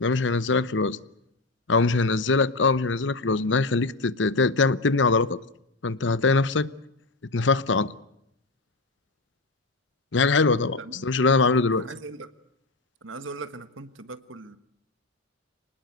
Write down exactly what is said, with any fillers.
ده مش هينزلك في الوزن، او مش هينزلك اه مش هينزلك في الوزن، ده هيخليك ت- ت- ت- تعمل تبني عضلات اكتر، فانت هتلاقي نفسك اتنفخت عضل. دي حاجه حلوه طبعا، بس ده مش اللي انا بعمله انا دلوقتي. عايز اقول لك انا عايز اقول لك انا كنت باكل